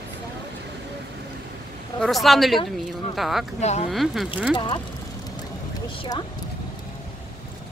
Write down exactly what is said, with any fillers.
Руслану Людмилу. Так. Да. Угу, угу. Так. Еще.